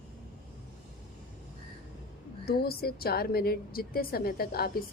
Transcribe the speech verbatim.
दो से चार मिनट जितने समय तक आप इसे